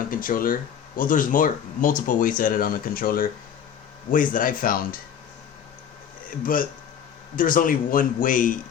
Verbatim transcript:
controller. Well, there's more multiple ways to edit on a controller, ways that I found, but there's only one way